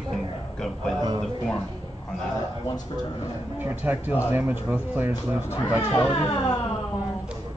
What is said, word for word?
You can go play the, the form on that. If your attack deals damage, both players lose two vitality.